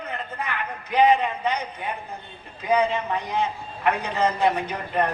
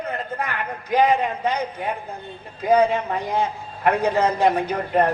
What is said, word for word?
நடத்தினா அவன் பேரன் தான் பேரன் பேரன் மயன் அவங்க மஞ்சு விட்டு